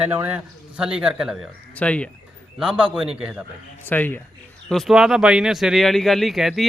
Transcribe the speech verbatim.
ਲਾਉਣੇ ਆ ਤਸੱਲੀ ਕਰਕੇ ਲਵੇ। ਸਹੀ ਹੈ, ਲਾਂਭਾ ਕੋਈ ਨਹੀਂ ਕਿਸੇ ਦਾ ਪਏ। ਸਹੀ ਹੈ ਦੋਸਤੋ, ਆ ਤਾਂ ਬਾਈ ਨੇ ਸਿਰੇ ਵਾਲੀ ਗੱਲ ਹੀ ਕਹਿਤੀ।